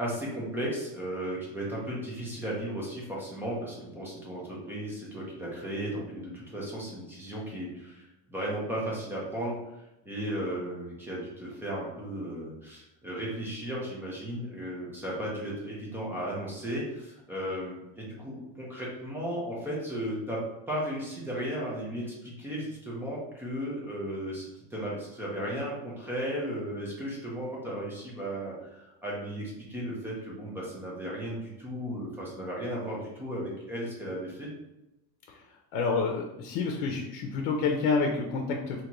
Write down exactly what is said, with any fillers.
assez complexe, heu, qui peut être un peu difficile à vivre aussi forcément parce que bon, c'est ton entreprise, c'est toi qui l'as créée, donc de toute façon, c'est une décision qui est vraiment pas facile à prendre et heu, qui a dû te faire un peu, heu heu, réfléchir, j'imagine, heu, ça a pas dû être évident à annoncer. Hem et du coup, concrètement, en fait, heu, tu pas réussi derrière à lui expliquer justement que, heu, c tu avais tu avais rien contre elle, heu, est-ce que justement tu as réussi, bah, à lui expliquer le fait que bon, bah, ça n'avait rien du tout, heu, enfin, ça n'avait rien à voir du tout avec elle, ce qu'elle avait fait? Alors, heu, si, parce que je je suis plutôt quelqu'un avec le contact